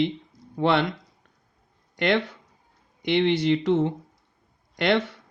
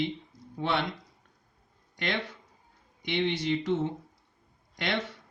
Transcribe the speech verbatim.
one, F A V G two, F